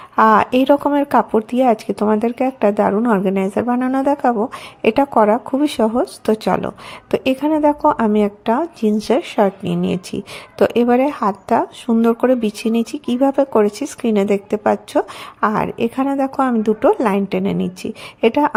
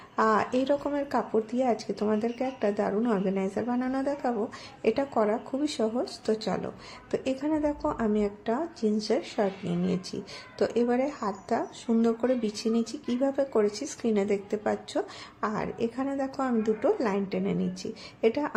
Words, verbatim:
এই রকমের কাপড় দিয়ে আজকে তোমাদেরকে একটা দারুণ অর্গানাইজার বানানো দেখাবো। এটা করা খুবই সহজ, তো চলো। তো এখানে দেখো আমি একটা জিন্সের শার্ট নিয়ে নিয়েছি। তো এবারে হাতটা সুন্দর করে বিছিয়ে নিয়েছি, কীভাবে করেছি স্ক্রিনে দেখতে পাচ্ছ। আর এখানে দেখো আমি দুটো লাইন টেনে নিচ্ছি। এটা